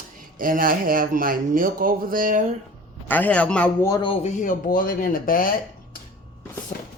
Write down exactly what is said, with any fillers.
And I have my milk over there. I have my water over here boiling in the back. So